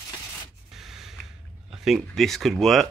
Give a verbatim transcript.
I think this could work.